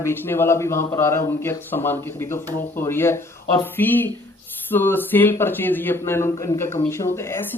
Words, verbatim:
बेचने वाला भी वहां पर आ रहा है, उनके सामान की खरीदो फरोख्त हो रही है और फी सेल परचेज ये अपना इनका कमीशन होता है। ऐसे